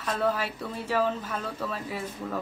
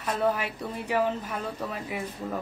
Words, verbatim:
ভালো হয়, তুমি যেমন ভালো তোমার ড্রেসগুলো